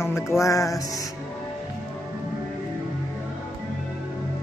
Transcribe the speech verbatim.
on the glass.